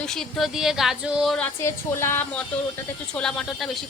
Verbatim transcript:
সিদ্ধ দিয়ে গাজর আছে, ছোলা মটর, ওটাতে একটু ছোলা মটরটা বেশি